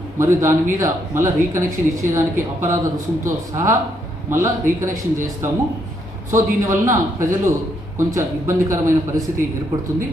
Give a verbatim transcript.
మరియు దాని మీద మళ్ళీ రీకనెక్షన్ ఇచ్చేదానికి అపరాధ రుసుముతో సహా మళ్ళీ రీకనెక్షన్ చేస్తాము. సో దీనివలన ప్రజలు కొంచెం ఇబ్బందికరమైన పరిస్థితి ఏర్పడుతుంది.